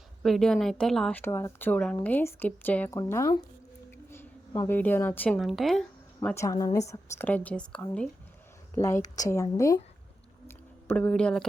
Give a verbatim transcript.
వీడియోనైతే లాస్ట్ వరకు చూడండి, స్కిప్ చేయకుండా. మా వీడియో నచ్చిందంటే మా ఛానల్ని సబ్స్క్రైబ్ చేసుకోండి, లైక్ చేయండి. ఇప్పుడు వీడియోలకి